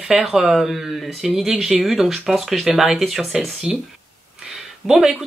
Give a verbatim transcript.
faire, euh, c'est une idée que j'ai eue, donc je pense que je vais m'arrêter sur celle-ci. Bon bah écoute,